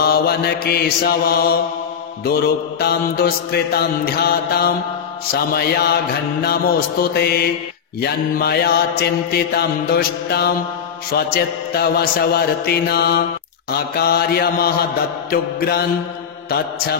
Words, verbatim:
पावनकेशव दुरुक्तं दुष्कृतं ध्यातं समयाघन्नमोऽस्तु ते यन्मया चिन्तितं दुष्टं स्वचित्तवशवर्तिना अकार्यमहदत्युग्रं तच्छ